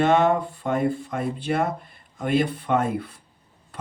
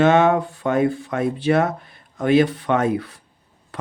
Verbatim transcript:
five five जा और ये फाइव